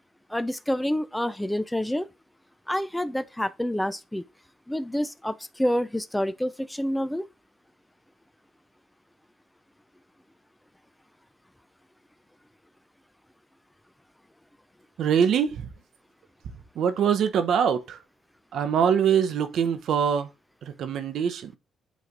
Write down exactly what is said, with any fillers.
Uh, discovering a hidden treasure. I had that happen last week with this obscure historical fiction novel. Really? What was it about? I'm always looking for recommendation.